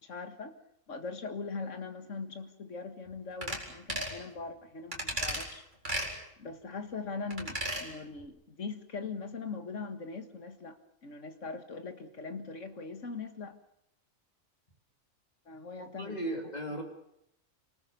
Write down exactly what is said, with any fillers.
مش عارفة، ما اقدرش اقول هل انا مثلا شخص بيعرف يعمل ده ولا لا. ممكن احيانا بعرف احيانا ما بعرفش، بس حاسة فعلا انه ال- دي سكيل مثلا موجودة عند ناس وناس لا، انه ناس تعرف تقولك الكلام بطريقة كويسة وناس لا، فهو يعتمد. والله آه،